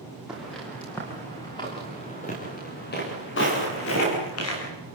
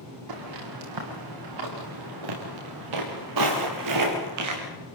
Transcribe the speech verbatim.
(no speech)